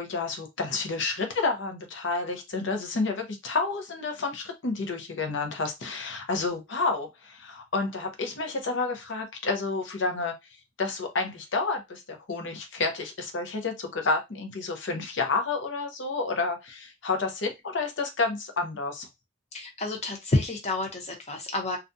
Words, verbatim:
ja so ganz viele Schritte daran beteiligt sind. Also, es sind ja wirklich Tausende von Schritten, die du hier genannt hast. Also, wow. Und da habe ich mich jetzt aber gefragt, also, wie lange das so eigentlich dauert, bis der Honig fertig ist, weil ich hätte jetzt so geraten, irgendwie so fünf Jahre oder so, oder haut das hin oder ist das ganz anders? Also tatsächlich dauert es etwas, aber